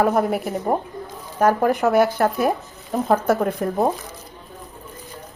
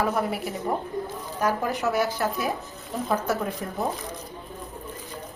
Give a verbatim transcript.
ভালোভাবে মেখে নেব। তারপরে সব একসাথে ভর্তা করে ফেলবো।